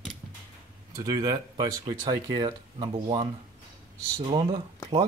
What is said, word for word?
To do that, basically take out number one cylinder plug.